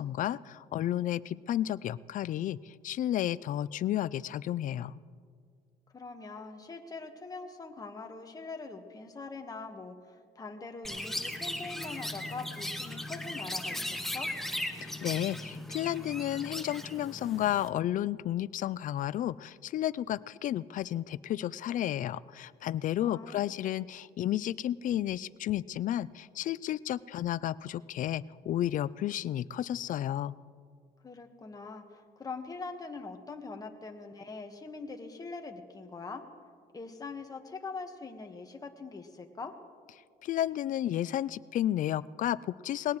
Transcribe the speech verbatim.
과 언론의 비판적 역할이 신뢰에 더 중요하게 작용해요. 그러면 실제로 투명성 강화로 신뢰를 높인 사례나 뭐 반대로 이미지 캠페인만 하다가 불신이 커진 나라가 있었어? 네, 핀란드는 행정 투명성과 언론 독립성 강화로 신뢰도가 크게 높아진 대표적 사례예요. 반대로 아, 브라질은 이미지 캠페인에 집중했지만 실질적 변화가 부족해 오히려 불신이 커졌어요. 그랬구나. 그럼 핀란드는 어떤 변화 때문에 시민들이 신뢰를 느낀 거야? 일상에서 체감할 수 있는 예시 같은 게 있을까? 핀란드는 예산 집행 내역과 복지 서비스